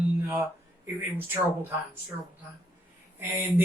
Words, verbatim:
uh, it, it was terrible times, terrible times. And